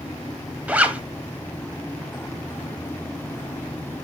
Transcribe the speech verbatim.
(no speech)